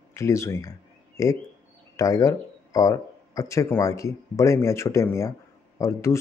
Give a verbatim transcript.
Release हुई हैं। एक टाइगर और अक्षय कुमार की बड़े मियाँ छोटे मियाँ और दूसरी